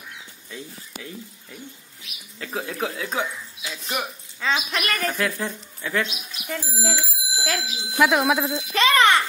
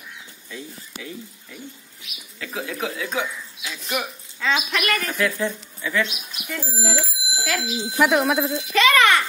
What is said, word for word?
Ấy, ấy, ấy. Eko, eko, eko, eko. Ah, phala de. Fer, fer, fer. Fer, fer. Matu, matu, matu. Fera.